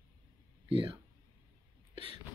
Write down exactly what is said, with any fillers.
Yeah.